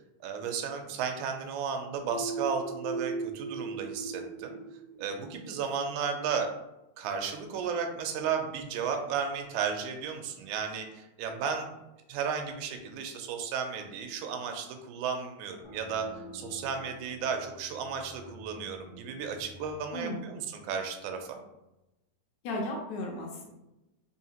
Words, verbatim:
Eee, ve sen sen kendini o anda baskı altında ve kötü durumda hissettin. Eee, bu gibi zamanlarda karşılık olarak mesela bir cevap vermeyi tercih ediyor musun? Yani, "Ya, ben herhangi bir şekilde, işte, sosyal medyayı şu amaçla kullanmıyorum." ya da "Sosyal medyayı daha çok şu amaçla kullanıyorum." gibi bir açıklama Hı hı. yapıyor musun karşı tarafa? Ya, yapmıyorum aslında.